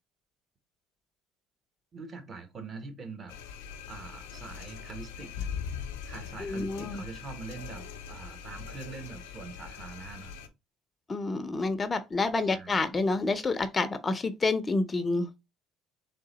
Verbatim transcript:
รู้จักหลายคนนะที่เป็นแบบ อ่า สายคาลิสติก ขา สาอืยคาลิสติก เขาม จะชอบมาเล่นแบบ อ่า ตามเครื่องเล่นแบบสวนสาธารณะเนาะ อืม มันก็แบบได้บรรใชยา่ กาศด้วยเนาะ ได้สูดอากาศแบบออกซิเจนจริง ๆ